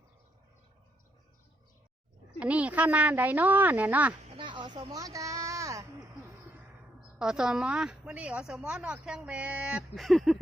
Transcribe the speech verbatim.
อันนี้คณะใดน้อเนี่ยเนาะคณะอสมจ้าอสมวันนี้อสมนอกเครื่องแบบ